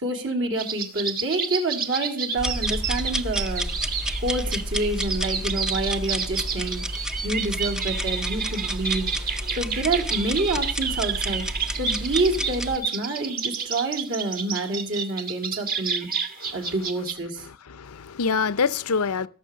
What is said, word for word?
social media people, they give advice without understanding the whole situation, like, you know, why are you adjusting, you deserve better, you could leave. So there are many options outside. So these dialogues now, it destroys the marriages and ends up in uh, divorces. Yeah, that's true. Yeah.